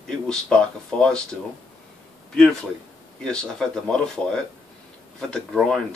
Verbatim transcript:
it will spark a fire still beautifully. Yes, I've had to modify it. I've had to grind